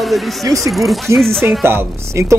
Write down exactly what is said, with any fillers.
E o seguro quinze centavos. Então